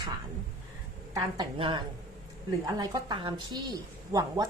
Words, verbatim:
ฐานการแต่งงานหรืออะไรก็ตามที่หวังว่า